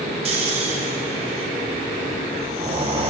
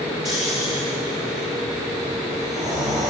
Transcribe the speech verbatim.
(no speech)